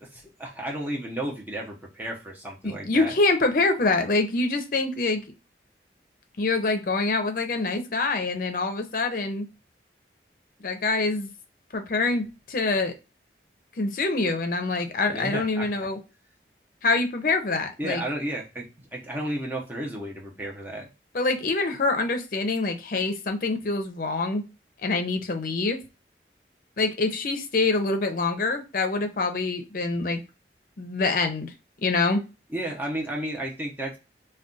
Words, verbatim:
That's I don't even know if you could ever prepare for something Y like you that. can't prepare for that, like, you just think, like, you're, like, going out with, like, a nice guy, and then all of a sudden that guy is preparing to consume you, and I'm like, I I don't even know how you prepare for that, Yeah, I like don't yeah, I I I don't even know if there is a way to prepare for that. But, like, even her understanding, like, "Hey, something feels wrong, and I need to leave." Like, if she stayed a little bit longer, that would have probably been, like, the end, you know? Yeah, I mean I mean, I think that